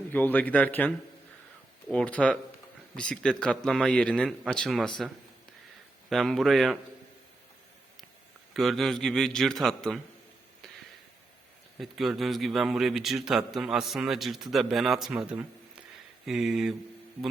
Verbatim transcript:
Yolda giderken orta bisiklet katlama yerinin açılması. Ben buraya gördüğünüz gibi cırt attım. Evet, gördüğünüz gibi ben buraya bir cırt attım. Aslında cırtı da ben atmadım. Ee,